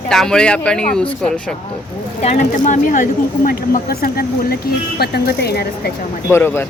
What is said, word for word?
त्यामुळे आपण यूज करू शकतो. त्यानंतर मग आम्ही हळदी कुंकू म्हटलं, मकर संक्रांत बोललं की पतंग तर येणारच त्याच्यामध्ये. बरोबर.